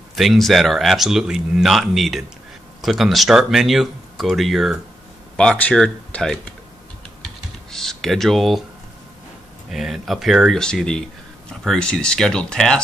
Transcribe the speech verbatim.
things that are absolutely not needed. Click on the Start menu, go to your box here, type schedule, and up here you'll see the up here you see the scheduled tasks.